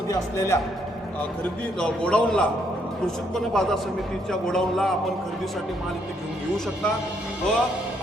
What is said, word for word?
असलेल्या खरेदी गोडाऊनला कृषी उत्पन्न बाजार समितीच्या गोडाऊनला आपण खरेदीसाठी माल इथे घेऊन येऊ शकता व